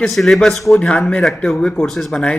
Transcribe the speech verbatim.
के सिलेबस को ध्यान में रखते हुए कोर्सेज बनाए